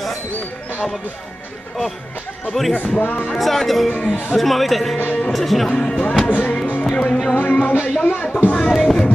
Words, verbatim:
Oh, my, oh, my booty hurt. Sorry though. That's my big thing. Just, you know.